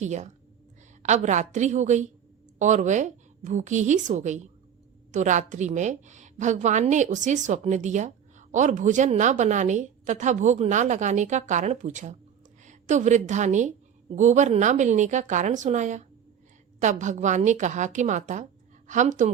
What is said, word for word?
किया। अब रात्रि हो गई और वह भूखी ही सो गई। तो रात्रि में भगवान ने उसे स्वप्न दिया और भोजन न बनाने तथा भोग न लगाने का कारण पूछा। तो वृद्धा ने गोबर न मिलने का कारण सुनाया। तब भगवान ने कहा कि माता, हम तुम